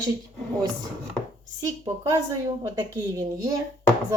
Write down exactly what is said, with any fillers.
Значить, ось, сік показую, отакий він є.